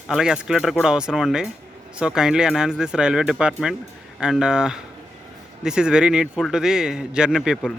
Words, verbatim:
అలాగే ఎస్కలేటర్ కూడా అవసరం అండి. So kindly enhance this railway department and this is very needful to the journey people.